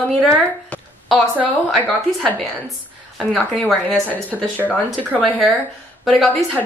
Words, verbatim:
millimeter. Also, I got these headbands. I'm not gonna be wearing this, I just put this shirt on to curl my hair, but I got these headbands